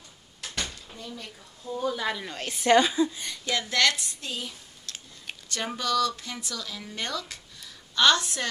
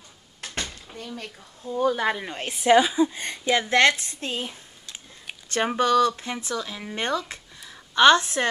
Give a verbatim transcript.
they make a whole lot of noise. So yeah, that's the Jumbo Pencil and Milk. Also,